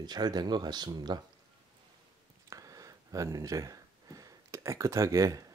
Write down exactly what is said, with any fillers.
잘 된 것 같습니다. 이제 깨끗하게